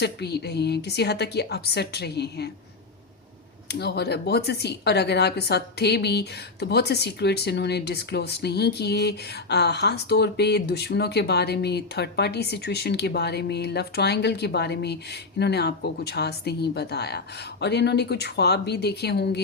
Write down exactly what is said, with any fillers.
P रहे हैं, किसी हद तक ये अपसेट रहे हैं, और बहुत से सी और अगर आपके साथ थे भी तो बहुत से सीक्रेट्स इन्होंने डिस्क्लोज नहीं किए, ख़ास तौर पे दुश्मनों के बारे में, थर्ड पार्टी सिचुएशन के बारे में, लव ट्रायंगल के बारे में इन्होंने आपको कुछ खास नहीं बताया। और इन्होंने कुछ ख्वाब भी देखे होंगे